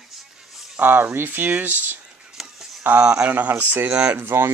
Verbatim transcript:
uh, refused. Uh, I don't know how to say that. Volume